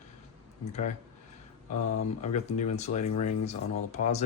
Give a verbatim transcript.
Okay. Um, I've got the new insulating rings on all the positives.